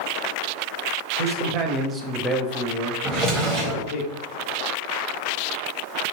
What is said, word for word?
His companions in the baleful war